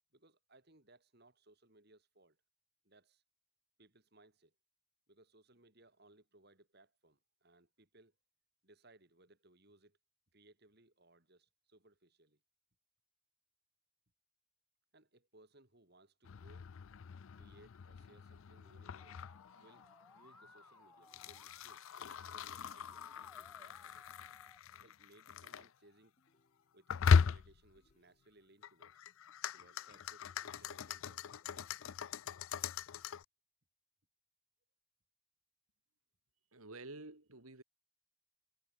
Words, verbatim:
Because I think that's not social media's fault. That's people's mindset. Because social media only provide a platform and people decided whether to use it creatively or just superficially. And a person who wants to grow, create, or share something meaningful will use the social media to build skills, creativity, and inspire others. Well, maybe someone chasing with validation which naturally lean towards towards success, innovation, or content. Well, to be